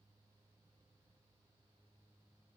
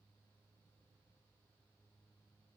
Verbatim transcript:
(no speech)